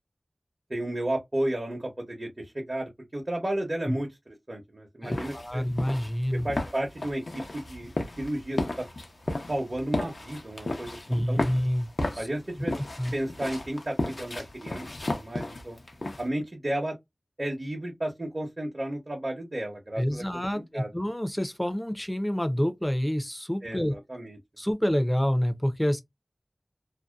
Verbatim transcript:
Tem o meu apoio, ela nunca poderia ter chegado, porque o trabalho dela é muito estressante, né, você imagina que Claro, você você imagino. faz parte de uma equipe de de cirurgia, você tá salvando uma vida, uma coisa assim tão Sim, imagina se você tivesse que uhum. pensar em quem tá cuidando da criança e tudo mais, então, a mente dela é livre pra se concentrar no trabalho dela, graças a Deus Exato, obrigado. então vocês formam um time, uma dupla aí É, super exatamente. super legal, né, porque as